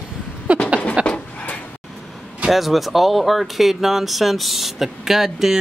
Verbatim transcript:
As with all arcade nonsense, the goddamn